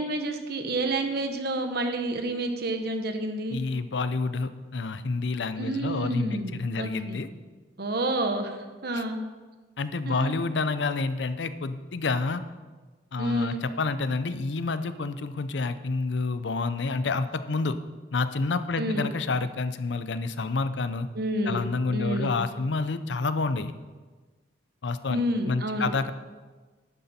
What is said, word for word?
లాంగ్వేజెస్‌కి ఏ లాంగ్వేజ్‌లో మళ్ళీ రీమేక్ చేయడం జరిగింది? ఈ బాలీవుడ్ ఆహ్, హిందీ లాంగ్వేజ్‌లో రీమేక్ హుహు. చేయడం ఓకే. జరిగింది. ఓహ్! ఆ! అంటే ఆ! బాలీవుడ్ అనగానే ఏంటంటే కొద్దిగా ఆహ్, హ్మ్. చెప్పాలంటేనండి ఈ మధ్య కొంచెం కొంచెం యాక్టింగ్ బావున్నాయి. అంటే అంతకుముందు నా చిన్నప్పుడైతే హ్మ్. గనక 'షారుఖ్ ఖాన్' సినిమాలు గాని, 'సల్మాన్ ఖాన్' చాలా హ్మ్. అందంగా ఉండేవాడు. ఆ హ్మ్. సినిమాలు చాలా బావుండేయి. వాస్తవానికి. హ్మ్. మంచి అవును. కథా